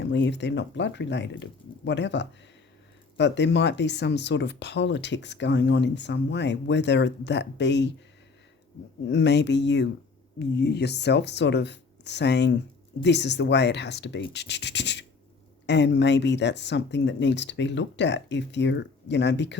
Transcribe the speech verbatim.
family if they're not blood related, whatever. But there might be some sort of politics going on in some way, whether that be maybe you, you yourself sort of saying, this is the way it has to be. And maybe that's something that needs to be looked at if you're, you know, because